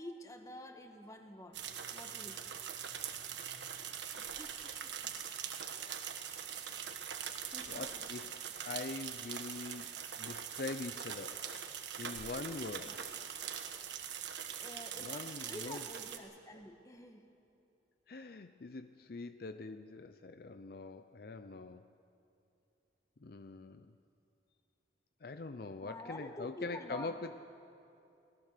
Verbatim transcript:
each other in one word. What is it? What if I will describe each other in one word? Uh, one word. Is it sweet or dangerous? I don't know. I don't know. Hmm. I don't know. What can I? How can I come up with?